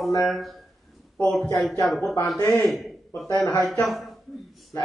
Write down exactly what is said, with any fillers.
na bột chạy chạy của bột bàn thế bột tên hay chốc